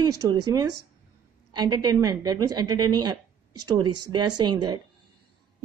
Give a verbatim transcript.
stories means entertainment, that means entertaining stories. They are saying that